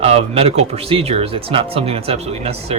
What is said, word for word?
of medical procedures. It's not something that's absolutely necessary.